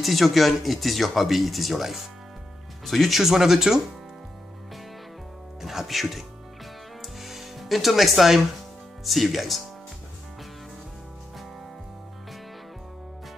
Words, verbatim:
It is your gun, it is your hobby, it is your life. So you choose one of the two, and happy shooting. Until next time, see you guys.